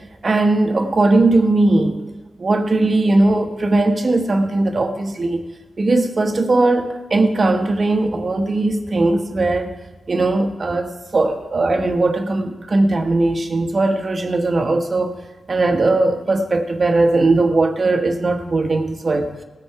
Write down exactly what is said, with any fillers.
And according to me, what really, you know, prevention is something that obviously, because first of all, encountering all these things where, you know, uh, soil, uh, I mean, water com- contamination, soil erosion is an- also another perspective, whereas in the water is not holding the soil.